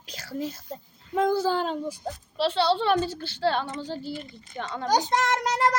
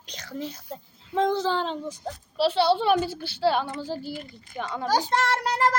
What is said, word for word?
Neyse. Ben uzun dostlar. Dostlar o zaman biz kışta anamıza deyirdik ya. Ana dostlar merhaba